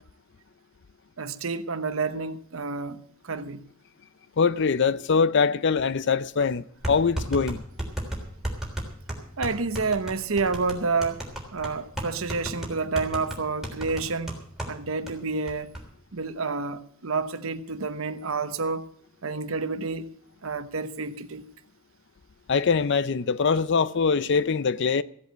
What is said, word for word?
a steep and a learning uh, curve. Poetry, that's so tactical and satisfying. How it's going? Uh, It is a messy about the uh, frustration to the time of uh, creation and there to be a bill uh, lopsided to the main also uh, incredibly uh, therapeutic. I can imagine the process of uh, shaping the clay.